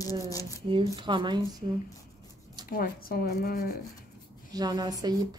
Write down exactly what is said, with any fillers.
Euh, il est ultra mince, là. Ouais, ils sont vraiment... J'en ai essayé